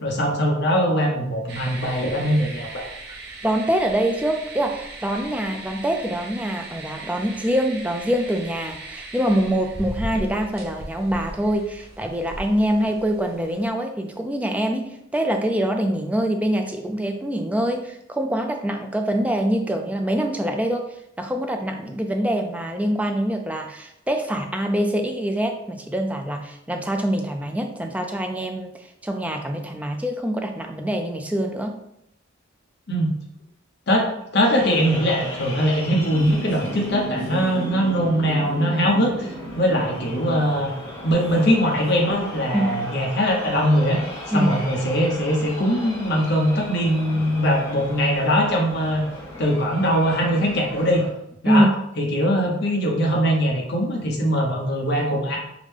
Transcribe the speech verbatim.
Rồi xong xong lúc đó qua mùng một hai ba vậy đó mới về nhà bạn. Đón Tết ở đây trước, tức là đón nhà đón Tết thì đón nhà ở đó, đón riêng đón riêng từ nhà, nhưng mà mùng một mùng hai thì đa phần là ở nhà ông bà thôi, tại vì là anh em hay quây quần về với nhau ấy, thì cũng như nhà em ấy, Tết là cái gì đó để nghỉ ngơi, thì bên nhà chị cũng thế, cũng nghỉ ngơi, không quá đặt nặng cái vấn đề như kiểu như là mấy năm trở lại đây thôi, là không có đặt nặng những cái vấn đề mà liên quan đến việc là Tết phải A B C X Y Z, mà chỉ đơn giản là làm sao cho mình thoải mái nhất, làm sao cho anh em trong nhà cảm thấy thoải mái, chứ không có đặt nặng vấn đề như ngày xưa nữa. Ừ. Tết Tết thì em nghĩ là thường là em thấy vui nhất cái đoạn trước Tết là nó nó nôn nao, nó háo hức, với lại kiểu uh, bên bên phía ngoại của em á là nhà khá là đông người á, xong mọi người sẽ sẽ sẽ cúng mâm cơm tất niên vào một ngày nào đó trong uh, từ khoảng đâu hai mươi tháng Chạp đổ đi đó. Ừ. Thì kiểu ví dụ như hôm nay nhà này cúng thì xin mời mọi người qua cùng ăn